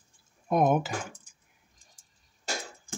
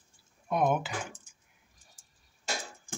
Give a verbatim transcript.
Oh, okay.